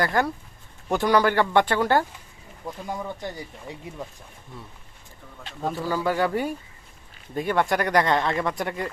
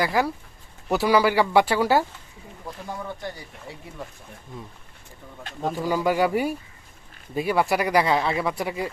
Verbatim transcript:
দেখান প্রথম নাম্বার বাচ্চা কোনটা? প্রথম নাম্বার বাচ্চা এইটা, এই গির বাচ্চা। হুম, প্রথম নাম্বার গাভী। দেখি বাচ্চাটাকে দেখায় আগে, বাচ্চাটাকে